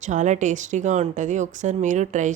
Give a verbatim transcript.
చాలా టేస్టీగా ఉంటుంది. ఒకసారి మీరు ట్రై